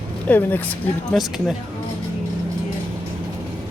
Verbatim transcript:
Evin eksikliği bitmez ki ne.